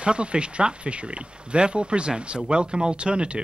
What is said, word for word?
Cuttlefish trap fishery therefore presents a welcome alternative